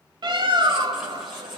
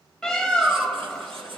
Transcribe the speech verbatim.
(no speech)